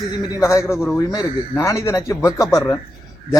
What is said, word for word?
CC மீட்டிங்கில் கேட்குறதுக்கு ஒரு உரிமை இருக்குது. நான் இதை நினச்சி வெக்கப்படுறேன்.